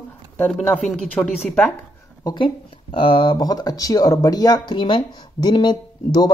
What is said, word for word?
Terbinafine की छोटी सी pack. Okay, आ, बहुत अच्छी और बढ़िया क्रीम है। दिन में दो बार